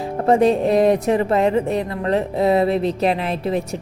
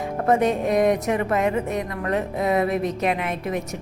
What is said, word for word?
അപ്പോൾ അത് ചെറുപയർ നമ്മൾ വേവിക്കാനായിട്ട് വെച്ചിട്ട്